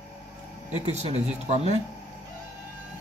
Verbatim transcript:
et que ce sont les histoires mains